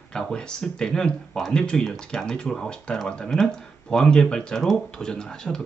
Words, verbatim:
라고 했을 때는 뭐 안내 쪽이죠. 특히 안내 쪽으로 가고 싶다라고 한다면은 보안 개발자로 도전을 하셔도